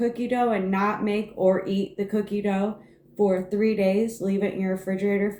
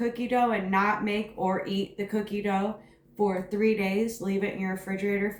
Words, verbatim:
cookie dough and not make or eat the cookie dough for three days. Leave it in your refrigerator